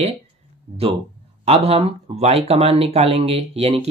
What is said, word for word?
दो। अब हम y का मान निकालेंगे, यानी कि